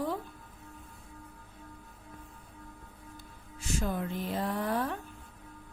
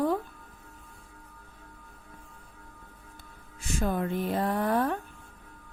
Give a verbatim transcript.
সরিয়া